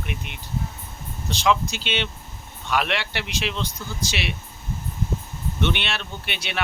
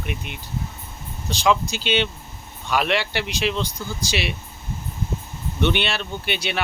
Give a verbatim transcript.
প্রকৃতির। তো সব থেকে ভালো একটা বিষয়বস্তু হচ্ছে দুনিয়ার বুকে যে